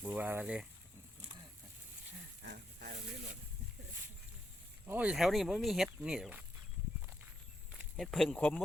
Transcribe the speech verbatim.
บัวมาเลยโอ้ยแถวนี้มันมีเห็ดนี่เห็ดเพิ่งขม